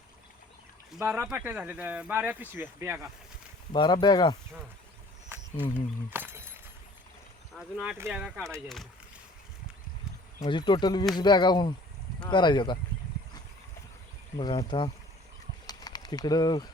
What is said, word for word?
बारा पाट्या झाल्या, बारा पिशव्या बॅगा. बारा बॅगा. अजून आठ बॅगा काढायच्या. म्हणजे टोटल वीस बॅगा होऊन करायच्या आता. बघा आता तिकडं